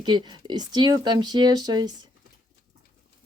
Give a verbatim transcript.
Стіл, там ще щось.